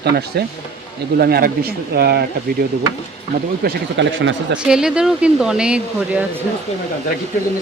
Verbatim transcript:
আসছে এগুলো আমি আরেকদিন একটা ভিডিও দেবো। আমাদের ওই পাশে কিছু কালেকশন আছে, ছেলেদেরও কিন্তু অনেক ঘড়ি আছে যারা গিফটের জন্য